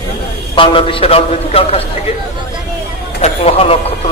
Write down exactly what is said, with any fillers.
বাংলাদেশের রাজনৈতিক আকাশ থেকে এক মহা নক্ষত্র